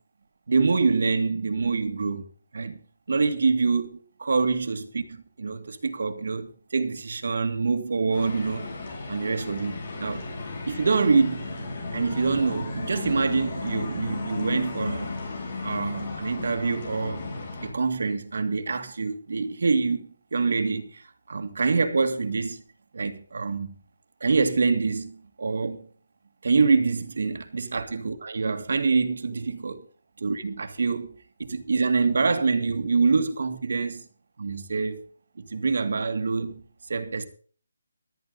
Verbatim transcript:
The more you learn, the more you grow, right? Knowledge give you courage to speak, you know, to speak up, you know, take decision, move forward, you know, and the rest of it. Now, if you don't read and if you don't know, just imagine you you, you went for uh, an interview or a conference and they asked you, they, hey, you young lady, um, can you help us with this? Like, um, can you explain this? Or can you read this thing, this article, and you are finding it too difficult to read? I feel it is an embarrassment. You you will lose confidence on yourself. It will bring about low self esteem.